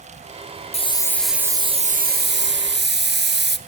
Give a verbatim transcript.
(no speech)